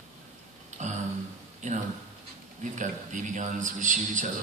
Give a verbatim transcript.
Um, you know, we've got B B guns, we shoot each other.